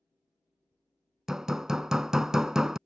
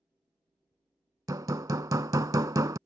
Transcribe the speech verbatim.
(no speech)